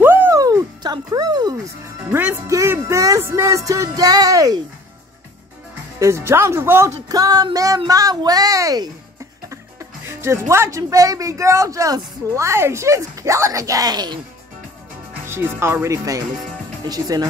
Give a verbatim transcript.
Woo! Tom Cruise. Risky business today. Is John Travolta coming my way? Just watching baby girl just slay. She's killing the game. She's already famous. And she's in a